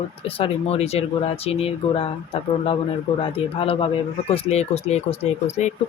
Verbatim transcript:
sorry মরিচের গুঁড়া, চিনির গুঁড়া, তারপর লবণের গুঁড়া দিয়ে ভালোভাবে এভাবে কষলে কষলে কষলে কষলে একটু